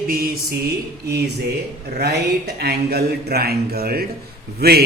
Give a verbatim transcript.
A B C is a right angle triangle with